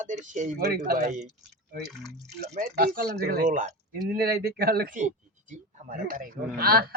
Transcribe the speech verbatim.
আমাদের সেই মোটু ভাই ওই মেটিস রোলার ইঞ্জিনিয়ার আই দেখে হলো কি আমার আরে